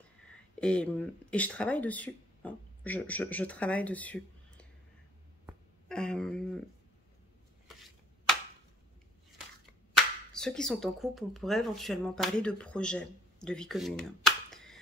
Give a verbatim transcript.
Et, et je travaille dessus. Hein. Je, je, je travaille dessus. Euh... Ceux qui sont en couple, on pourrait éventuellement parler de projet de vie commune.